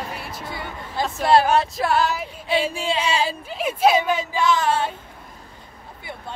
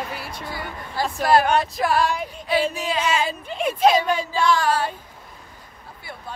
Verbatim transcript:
Be true, I swear I'll try. In the end, it's him and I. I feel